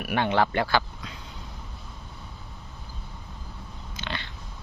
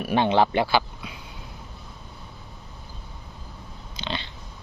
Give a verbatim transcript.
นั่งรับแล้วครับ